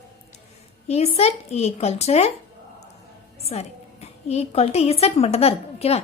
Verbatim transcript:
Z equal to sorry equal to Z மட்டும் தான் இருக்கு. ஓகேவா?